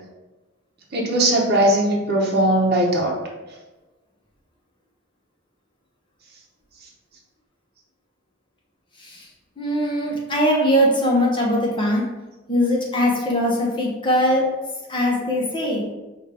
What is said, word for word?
It was surprisingly profound, I thought. I have heard so much about that one. Is it as philosophical as they say?